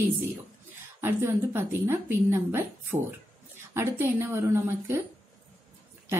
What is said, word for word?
Zero. அடுத்து வந்து பாத்தீங்கன்னா பின் நம்பர் ஃபோர். அடுத்து என்ன வரும் நமக்கு